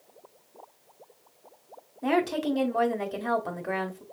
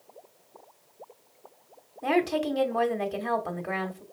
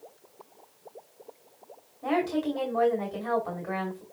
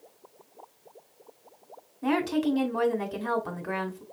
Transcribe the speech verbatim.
They aren't taking in more than they can help on the ground